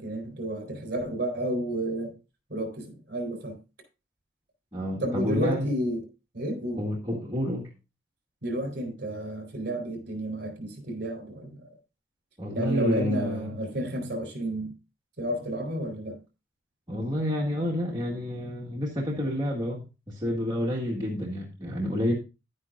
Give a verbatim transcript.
يعني انتوا هتحزقوا بقى و... ولو كسب ايوه فاهم. اه طب طب والله ودلوقتي ايه قول. قول قول قول قول. دلوقتي انت في اللعب ايه الدنيا معاك؟ نسيت اللعب ولا يعني لو والله لعبنا ألفين وخمسة وعشرين تعرف تلعبها ولا لا؟ والله يعني اه لا يعني لسه فاكر اللعبة اهو، بس بيبقى قليل جدا يعني يعني قليل